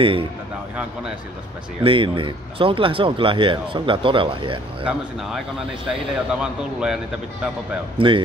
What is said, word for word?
Niin. Tätä on ihan konesilta spesiaali. Niin, niin. Se on kyllä, se on kyllä hieno. Joo. Se on kyllä todella hienoa. Tämmöisinä aikoina niistä ideoita vaan tulee ja niitä pitää toteuttaa. Niin.